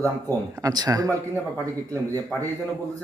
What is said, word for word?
দাম কম, আচ্ছা ওই মাল কিনে আবার পার্টিকে ক্লেম দিই, পার্টির জন্য বলতেছে